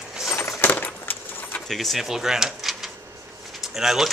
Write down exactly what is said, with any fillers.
take a sample of granite, and I look